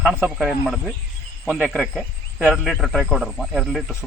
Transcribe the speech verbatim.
ಕಾಣಿಸ್ಬೇಕಾದ್ರೆ ಏನು ಮಾಡಿದ್ವಿ, ಒಂದು ಎಕರೆಕ್ಕೆ ಎರಡು ಲೀಟ್ರ್ ಟ್ರೈಕೋಡರ್ಮ, ಎರಡು ಲೀಟ್ರ್